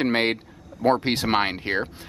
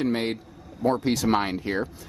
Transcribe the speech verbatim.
made more peace of mind here.